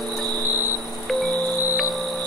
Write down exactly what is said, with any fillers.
(no speech)